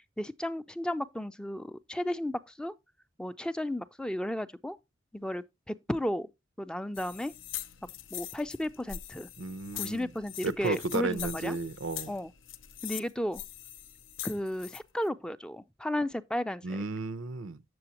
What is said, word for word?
내 심장 심장박동수 최대 심박수, 뭐 최저 심박수 이걸 해가지고 이거를 백 퍼센트로 나눈 다음에 막 뭐 팔십일 퍼센트, 음, 구십일 퍼센트 이렇게 보여준단 말이야. 어. 어. 근데 이게 또 그 색깔로 보여줘. 파란색, 빨간색. 음.